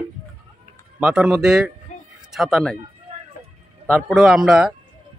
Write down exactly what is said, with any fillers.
মাথার মধ্যে ছাতা নাই, তারপরেও আমরা